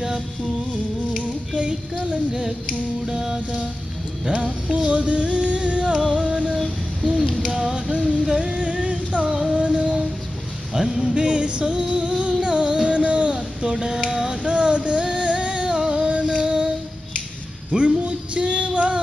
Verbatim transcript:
பூ கை கலங்க கூடாதா போது ஆனா உன் ராகங்கள் தானா அன்பே சொல்லானா தொடாகாத ஆனா உள்மூச்சு வா